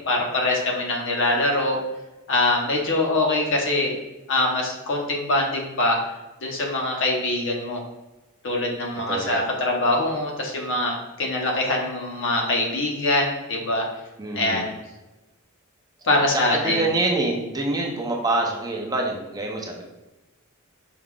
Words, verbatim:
Parang parehas kami ng nilalaro. Ah, medyo okey kasi, ah, mas konting bonding pa dun sa mga kaibigan mo. Tulad ng mga sa Totoo. katrabaho mo ta's yung mga kinalakihan mong mga kaibigan, 'di ba? Ayan. Mm. Para Kasi sa'kin ano ayun. 'yan, eh, dun yun pumapasok yun. Halimbawa, gaya mo sabi